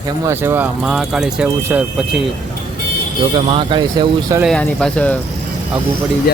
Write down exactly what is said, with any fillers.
Famous એવા મહાકાળી સેવ ઉસળ, પછી જોકે મહાકાળી સેવ ઉસળ આની પાછળ આગું પડી જાય.